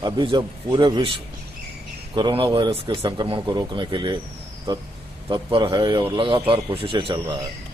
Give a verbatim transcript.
अभी जब पूरे विश्व कोरोना वायरस के संक्रमण को रोकने के लिए तत्पर है और लगातार कोशिशें चल रहा है,